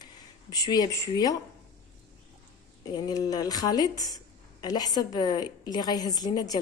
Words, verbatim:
بشويه بشويه، يعني الخليط على حسب اللي غيهز لينا ديال